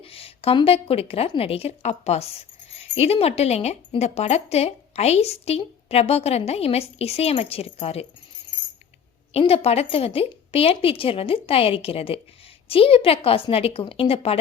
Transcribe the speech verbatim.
Comeback கொடுக்கிறார் நடிகர் Abbas. இது மட்டும் இல்லைங்க, இந்த படத்தை ஐஸ் டீம் பிரபாகரன் தான் இமஸ் இசையமைச்சிருக்காரு. இந்த படத்தை வந்து பியர் பிக்சர் வந்து தயாரிக்கிறது. ஜிவி பிரகாஷ் நடிக்கும் இந்த படம்